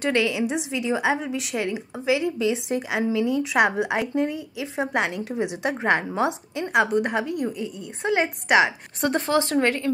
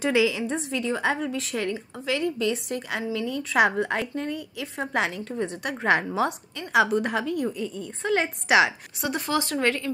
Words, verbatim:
Today in this video, I will be sharing a very basic and mini travel itinerary if you're planning to visit the Grand Mosque in Abu Dhabi, U A E. So let's start. So the first and very important